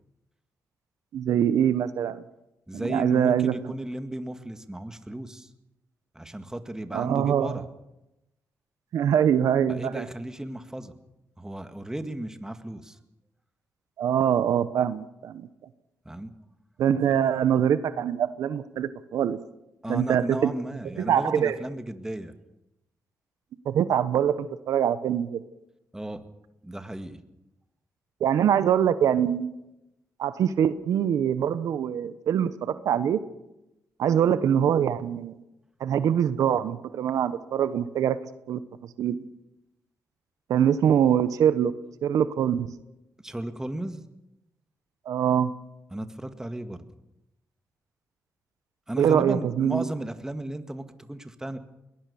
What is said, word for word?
زي ايه مثلا؟ زي يعني انه عايز ممكن عايز يكون الليمبي مفلس معهوش فلوس عشان خاطر يبقى عنده جبارة، اه ايوه ايوه فايه اللي فاهم. هيخليه يشيل محفظة؟ هو اوريدي مش معاه فلوس. اه اه فاهم فاهم فاهم. فاهم؟ ده انت نظرتك عن الافلام مختلفه خالص. ده انت انا نوعا بت- ما يعني بتتعب باخد كده. الافلام بجدية. انت تتعب بقول لك انت تتفرج على فيلم كده. اه ده حقيقي. يعني انا عايز اقول لك يعني في في في برضه فيلم اتفرجت عليه. عايز اقول لك ان هو يعني كان هيجيب لي صداع من كتر ما انا قاعد اتفرج ومحتاج اركز في كل التفاصيل. كان اسمه شيرلوك شيرلوك هولمز. شارلوك هولمز. اه. انا اتفرجت عليه برضه. انا ايه غالبا رايك يا زميلي؟ معظم الافلام اللي انت ممكن تكون شفتها